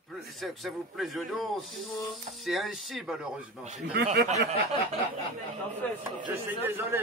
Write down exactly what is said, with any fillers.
Que ça vous plaise ou non, c'est ainsi malheureusement. Je suis désolé.